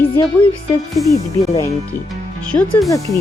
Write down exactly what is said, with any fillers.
І з'явився цвіт біленький. Що це за квіт?